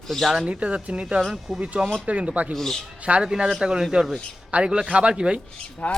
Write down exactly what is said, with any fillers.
তো যারা নিতে যাচ্ছেন নিতে পারবেন, খুবই চমৎকার কিন্তু পাখিগুলো, সাড়ে তিন হাজার টাকা করে নিতে পারবে। আর এগুলো খাবার কি ভাই?